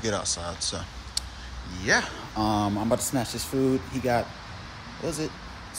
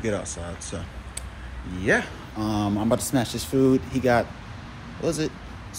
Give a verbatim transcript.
get outside. So yeah, um, I'm about to snatch this food. He got, what was it?